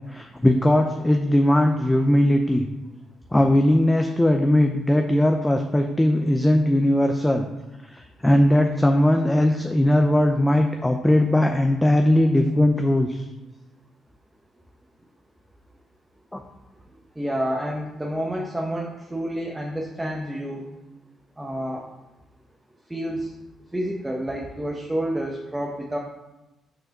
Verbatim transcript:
because it demands humility, a willingness to admit that your perspective isn't universal and that someone else's inner world might operate by entirely different rules. Yeah, and the moment someone truly understands you, uh, feels physical, like your shoulders drop without